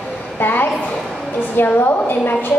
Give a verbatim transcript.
Bag is yellow and matches